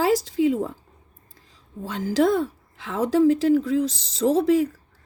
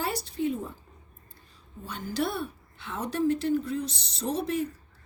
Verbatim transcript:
Surprised feel हुआ। Wonder how the mitten Guru so big.